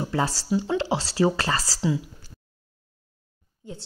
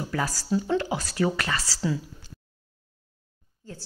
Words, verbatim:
Osteoblasten und Osteoklasten. Jetzt